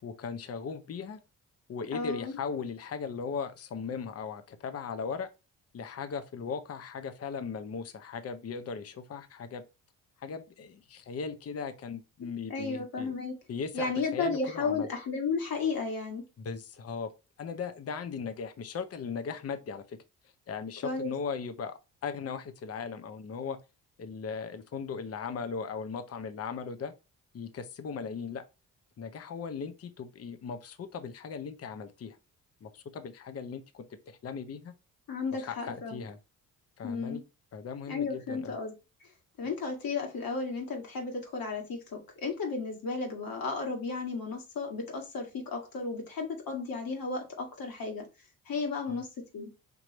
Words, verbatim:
وكان شغوف بيها، وقدر آه. يحول الحاجة اللي هو صممها أو كتبها على ورق لحاجة في الواقع، حاجة فعلا ملموسة، حاجة بيقدر يشوفها، حاجة حاجة ب- خيال كده كان بي بي أيوه بي فاهماك، بيسرح يعني يقدر بخياله كده يحوّل وعملها. أحلامه لحقيقة يعني، بالظبط، أنا ده ده عندي النجاح، مش شرط النجاح مادي على فكرة، يعني مش شرط إن كويس، هو يبقى أغنى واحد في العالم، أو إن هو ال الفندق اللي عمله أو المطعم اللي عمله ده يكسبه ملايين، لأ، النجاح هو اللي أنتِ تبقي مبسوطة بالحاجة اللي أنتِ عملتيها، مبسوطة بالحاجة اللي أنتِ كنتِ بتحلمي بيها عندك حق فعلًا، وحققتيها، فاهماني؟ إمم، فده مهم أيوه جدًا فهمت أوي. قصدك. طب أنت قُلت لي بقى في الأول إن أنت بتحب تدخل على تيك توك، أنت بالنسبة لك بقى أقرب يعني منصة بتأثّر فيك أكتر وبتحب تقضّي عليها وقت أكتر حاجة، هي بقى إمم. منصة إيه؟